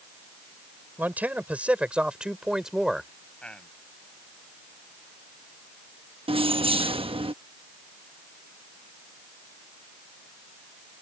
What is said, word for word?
Montana Pacific's off two points more.